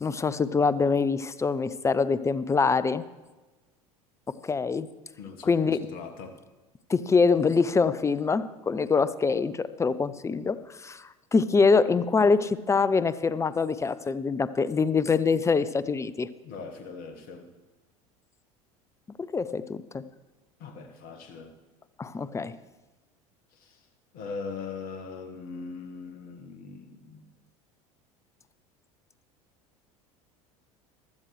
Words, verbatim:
Non so se tu l'abbia mai visto, il Mistero dei Templari, ok? Non so. Quindi ti chiedo, un bellissimo film con Nicolas Cage, te lo consiglio. Ti chiedo in quale città viene firmata la dichiarazione di indipendenza degli Stati Uniti? No, è Filadelfia. Ma perché le sai tutte? Vabbè, è facile. Ok. Ehm,